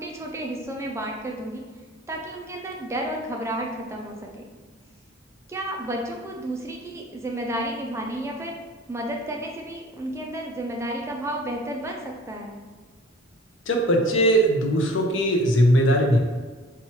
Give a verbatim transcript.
छोटे छोटे हिस्सों में बांट कर दूंगी ताकि उनके अंदर डर और घबराहट खत्म हो सके। क्या बच्चों को दूसरी की जिम्मेदारी निभाने या फिर मदद करने से भी उनके अंदर जिम्मेदारी का भाव बेहतर बन सकता है? जब बच्चे दूसरों की जिम्मेदारी